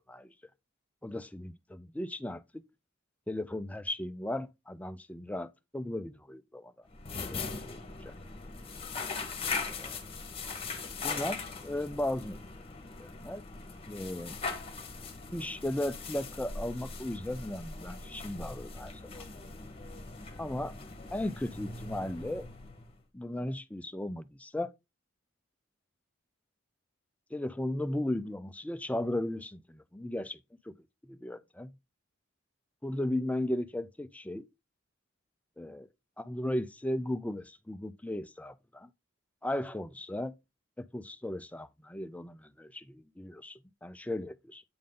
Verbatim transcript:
ayrıca. O da seni tanıdığı için artık telefonun her şeyin var. Adam seni rahatlıkla bulabilir o uygulamadan. Bunlar e, bazı e, fiş ya da plaka almak o yüzden önemli. Ben fişimi de alırım her zaman. Ama en kötü ihtimalle bunların hiçbirisi olmadıysa telefonunu bul uygulamasıyla çaldırabilirsin telefonunu. Gerçekten çok etkili bir yöntem. Burada bilmen gereken tek şey Android ise Google, Google Play hesabına, iPhone ise Apple Store hesabına ya da ona benzer bir şekilde giriyorsun. Yani şöyle yapıyorsun.